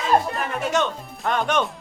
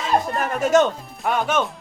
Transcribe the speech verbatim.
Sige, okay, go. Ah, go.